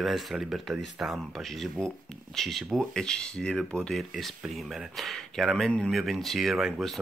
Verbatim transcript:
deve essere la libertà di stampa, ci si può, ci si può e ci si deve poter esprimere. Chiaramente il mio pensiero va in questo